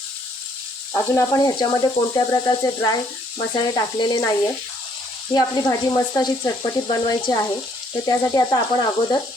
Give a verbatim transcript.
अजून आपण ह्याच्यामध्ये कोणत्या प्रकारचे ड्राय मसाले टाकलेले नाही आहे. ही आपली भाजी मस्त अशी चटपटीत बनवायची आहे. तर त्यासाठी आता आपण अगोदर